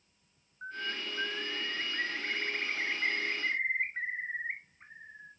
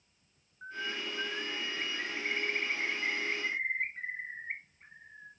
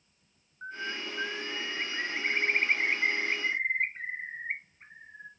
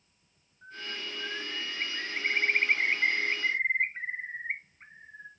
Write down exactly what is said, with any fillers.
(no speech)